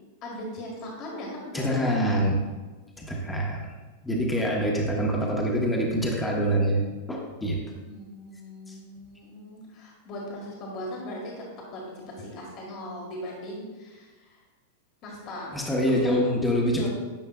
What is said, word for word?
Ada cetakan ya? Cetakan, cetakan. Jadi kayak ada cetakan kotak-kotak itu tinggal dipencet ke adonannya, gitu. Hmm, buat proses pembuatan berarti tetap lebih cepat sih kastengel dibanding nastar. Nastar iya jauh jauh lebih cepat.